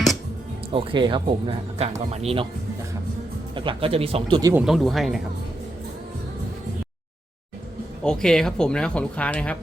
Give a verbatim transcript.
โอเคครับผมนะอาการประมาณนี้เนาะนะครับหลักๆก็จะมีสองจุดที่ผมต้องดูให้นะครับโอเคครับผมนะของลูกค้านะครับ